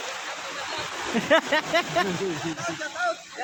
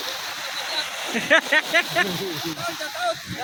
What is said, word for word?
Out, out.